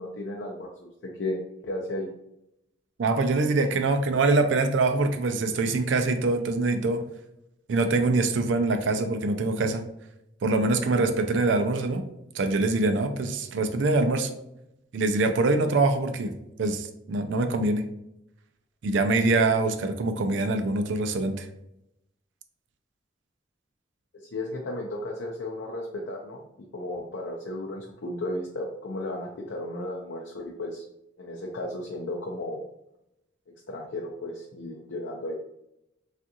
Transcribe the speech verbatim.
no tienen almuerzo. ¿Usted qué, qué hace ahí? Ah, pues yo les diría que no, que no vale la pena el trabajo porque pues estoy sin casa y todo, entonces necesito, y no tengo ni estufa en la casa porque no tengo casa. Por lo menos que me respeten el almuerzo, ¿no? O sea, yo les diría, no, pues respeten el almuerzo. Y les diría, por hoy no trabajo porque pues no, no me conviene. Y ya me iría a buscar como comida en algún otro restaurante. Sí, es que también toca hacerse uno respetar, ¿no? Y como pararse duro en su punto de vista, cómo le van a quitar a uno el almuerzo y pues en ese caso siendo como extranjero, pues, y llegando ahí.